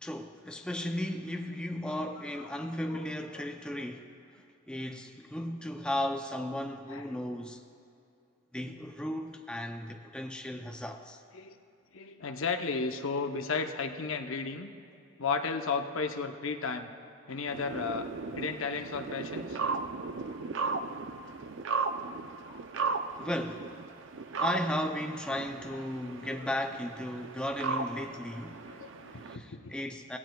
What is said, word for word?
True, especially if you are in unfamiliar territory, it's good to have someone who knows the route and the potential hazards. Exactly. So, besides hiking and reading, what else occupies your free time? Any other uh, hidden talents or passions? Well, I have been trying to get back into gardening lately. It's